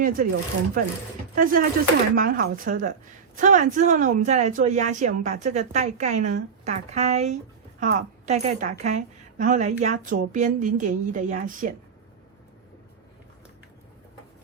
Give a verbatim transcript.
因为这里有缝缝，但是它就是还蛮好车的。车完之后呢，我们再来做压线，我们把这个带盖呢打开，好，带盖打开，然后来压左边 零点一 的压线。